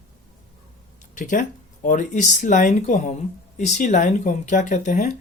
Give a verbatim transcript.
ठीक है। और इस लाइन को हम इसी लाइन को हम क्या कहते हैं,